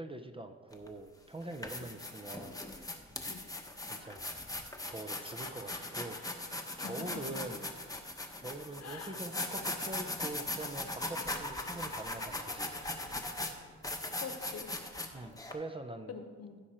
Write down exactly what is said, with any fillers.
되지도 않고 평생 여름만 있으면 진짜 더워서 죽을 것 같고, 겨울은 겨울은 옷을 좀 두껍게 펴입고 그러면 바깥에서 충분히 가능하다. 그렇지. 응, 그래서 난 음.